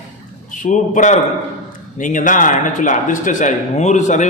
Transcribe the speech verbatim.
சூப்பராக இருக்கும். நீங்கள் தான் என்ன சொல்ல அதிர்ஷ்டசாலி. நூறு சதவீதம்